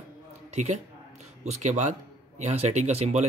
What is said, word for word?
ठीक है। उसके बाद यहाँ सेटिंग का सिंबल है,